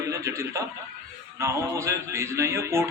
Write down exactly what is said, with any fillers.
जटिलता ना हो, उसे भेजना ही है कोर्ट